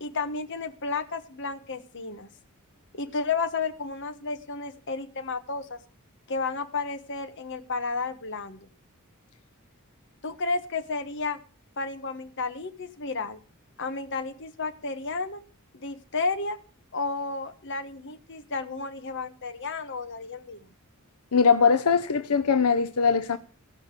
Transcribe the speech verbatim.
y también tiene placas blanquecinas. Y tú le vas a ver como unas lesiones eritematosas que van a aparecer en el paladar blando. ¿Tú crees que sería faringoamigdalitis viral, amigdalitis bacteriana, difteria o laringitis de algún origen bacteriano o de origen viral? Mira, por esa descripción que me diste del examen